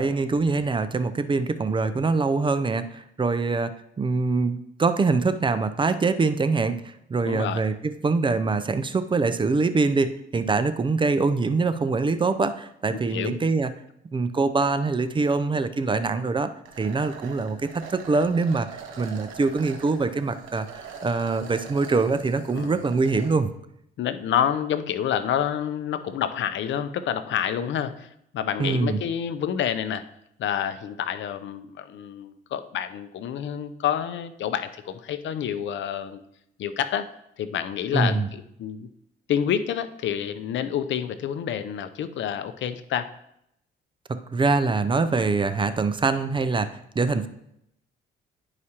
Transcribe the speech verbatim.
Nghiên cứu như thế nào cho một cái pin cái vòng đời của nó lâu hơn nè, rồi, ờ, ừm, có cái hình thức nào mà tái chế pin chẳng hạn. Rồi, Đúng à, rồi. về cái vấn đề mà sản xuất với lại xử lý pin đi, hiện tại nó cũng gây ô nhiễm nếu mà không quản lý tốt á. Tại Mình vì hiểu. những cái, a, ừm, coban hay lithium hay là kim loại nặng đồ đó, thì nó cũng là một cái thách thức lớn nếu mà mình, à, chưa có nghiên cứu về cái mặt, ờ, ờ, vệ sinh môi trường á, thì nó cũng rất là nguy hiểm luôn. N nó, giống kiểu là, nó nó cũng độc hại lắm, rất là độc hại luôn ha. Mà bạn nghĩ mấy Ừm. cái vấn đề này nè, là hiện tại là, ừm, có bạn cũng có chỗ bạn thì cũng thấy có nhiều, ờ, nhiều cách á, thì bạn nghĩ là, Ừm. kiểu, ừm, tiên quyết nhất á, thì nên ưu tiên về cái vấn đề nào trước là ô kê nhất ta? Thật ra là nói về, à, hạ tầng xanh hay là trở thành